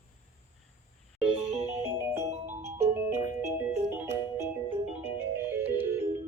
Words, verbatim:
(no speech)